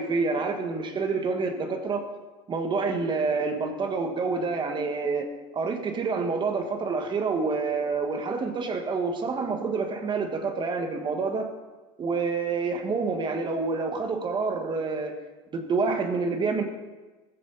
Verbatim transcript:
فيه. انا عارف ان المشكله دي بتواجه الدكاتره، موضوع ال- البلطجه والجو ده يعني. قريت كتير عن الموضوع ده الفتره الاخيره و- والحالات انتشرت قوي. وبصراحه المفروض يبقى في حمايه للدكاتره يعني في الموضوع ده، ويحموهم يعني. لو لو خدوا قرار آه، ضد واحد من اللي بيعمل